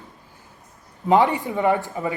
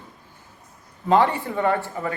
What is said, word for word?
மாரி செல்வராஜ் அவர்கள்